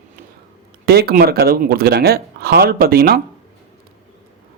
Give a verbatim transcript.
தேக்கு மர கதவும் கொடுத்துக்கிறாங்க. ஹால் பார்த்திங்கன்னா